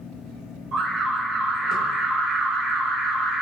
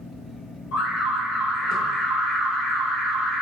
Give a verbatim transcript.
(no speech)